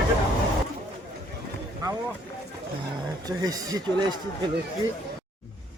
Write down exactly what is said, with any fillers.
চলে এসছি চলে এসছি চলে এসছি